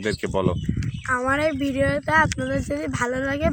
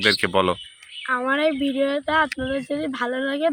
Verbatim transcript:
দেখে বলো। আমার এই ভিডিওটা আপনাদের যদি ভালো লাগে